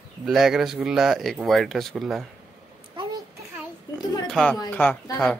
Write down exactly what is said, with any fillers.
Black rasgulla, एक white rasgulla. खा खा खा